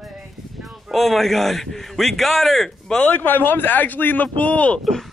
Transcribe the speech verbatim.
Oh my god, we got her! But look, my mom's actually in the pool.